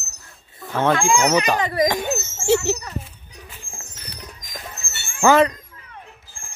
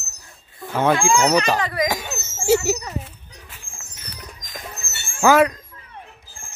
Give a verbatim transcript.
আমার কি ক্ষমতা। আর